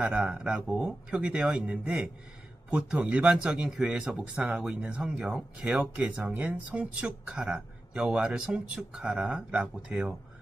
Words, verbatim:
라고 표기되어 있는데, 보통 일반적인 교회에서 묵상하고 있는 성경 개역개정엔 송축하라, 여호와를 송축하라 라고 되어